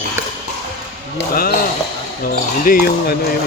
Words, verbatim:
Ah, no, hindi yung ano yung